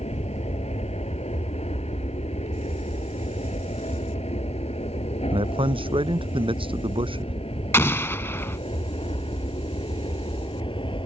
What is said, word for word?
And I plunged right into the midst of the bushes.